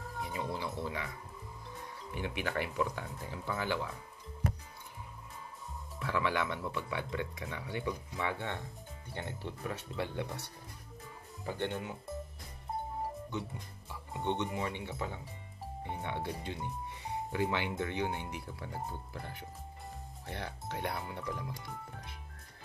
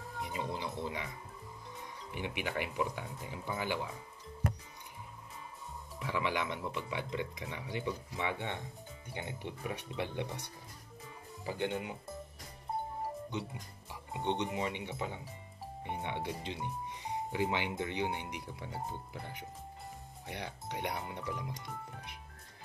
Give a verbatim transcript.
Yan yung unang-una. Yan yung pinaka-importante. Ang pangalawa, para malaman mo pag bad breath ka na. Kasi pag umaga, hindi ka nag-toothbrush, diba lalabas ka. Pag ganun mo, good, mag-good morning ka pa lang. May na agad yun eh. Reminder yun na hindi ka pa nag-toothbrush. Kaya, kailangan mo na pala mag-toothbrush.